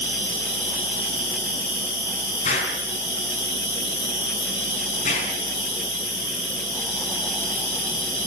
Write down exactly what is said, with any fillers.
(no speech)